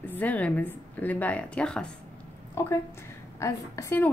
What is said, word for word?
זה רמז לבעיית יחס. אוקיי, אז עשינו